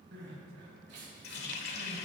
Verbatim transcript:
(no speech)